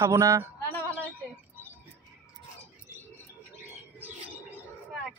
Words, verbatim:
খাবো না।